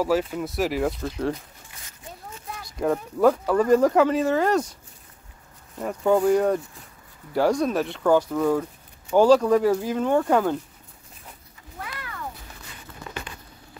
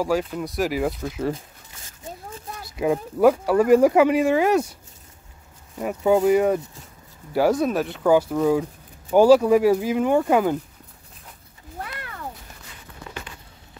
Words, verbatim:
Life in the city, that's for sure. Just gotta look, Olivia. Look how many there is. Yeah, it's probably a dozen that just crossed the road. Oh, look, Olivia, there's even more coming.